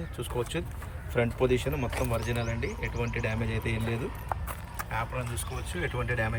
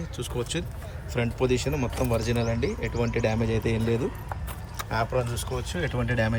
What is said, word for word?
చూసుకోవచ్చు. Front position మొత్తం original అండి, ఎటువంటి డ్యామేజ్ అయితే ఏం లేదు. యాప్రాన్ చూసుకోవచ్చు, ఎటువంటి డ్యామేజ్